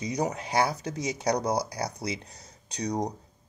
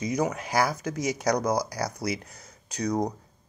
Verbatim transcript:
You don't have to be a kettlebell athlete to